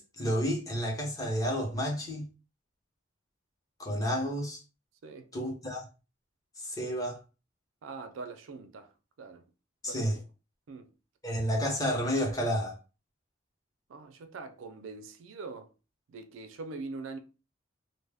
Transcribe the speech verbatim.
Lo vi en la casa de Agos Machi, con Agos, Sí. Tuta, Seba. Ah, toda la yunta, claro. Perfecto. Sí, Mm. en la casa de Remedio Escalada. Ah, yo estaba convencido de que yo me vine un año